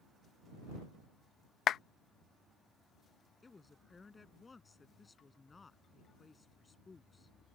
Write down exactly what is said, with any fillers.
It was apparent at once that this was not a place for spooks.